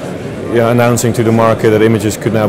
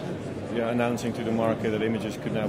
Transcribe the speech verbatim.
yeah, announcing to the market that images could now